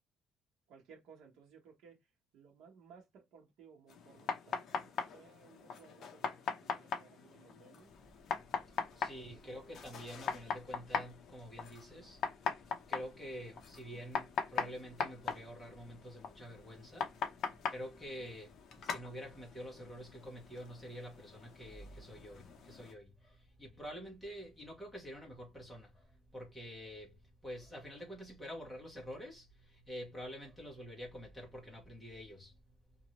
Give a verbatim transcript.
cualquier cosa. Entonces yo creo que lo más, más deportivo, muy sí, creo que también, a final de cuentas, como bien dices, creo que si bien probablemente me podría ahorrar momentos de mucha vergüenza, creo que si no hubiera cometido los errores que he cometido, no sería la persona que, que soy hoy, que soy hoy. Y probablemente, y no creo que sería una mejor persona, porque, pues, a final de cuentas, si pudiera borrar los errores, eh, probablemente los volvería a cometer porque no aprendí de ellos.